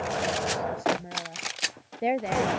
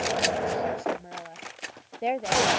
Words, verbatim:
Marilla. There, there.